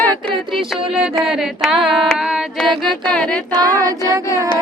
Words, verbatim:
चक्र त्रिशूल धरता जग करता जग